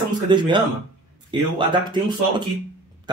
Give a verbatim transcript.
Essa música Deus Me Ama, eu adaptei um solo aqui.